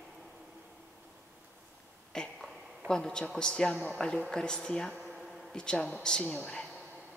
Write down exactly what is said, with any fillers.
Ecco, quando ci accostiamo all'Eucaristia, diciamo: Signore,